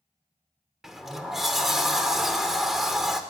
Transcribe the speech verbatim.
(no speech)